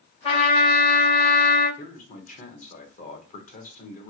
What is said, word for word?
Here's my chance, I thought, for testing the